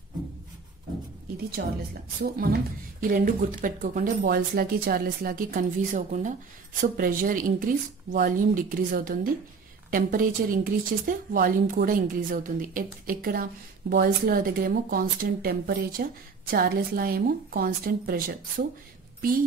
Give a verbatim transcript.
ఇది చార్లెస్ లా. సో మనం ఈ రెండు గుర్తుపెట్టుకోకుండా బాల్స్ లాకి చార్లెస్ లాకి కన్ఫ్యూజ్ అవ్వకుండా, so pressure increase, volume decrease అవుతుంది. టెంపరేచర్ ఇంక్రీజ్ చేస్తే వాల్యూమ్ కూడా ఇంక్రీజ్ అవుతుంది. ఎక్కడ బాల్స్ లా దగ్గర ఏమో కాన్స్టెంట్ టెంపరేచర్, చార్లెస్ లా ఏమో కాన్స్టెంట్ ప్రెషర్. So P